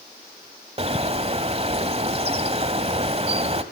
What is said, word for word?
(no speech)